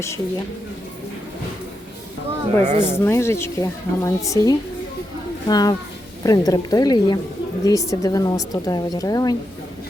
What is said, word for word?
Ще є. Без знижечки гаманці. Принт рептилії двісті дев'яносто дев'ять гривень.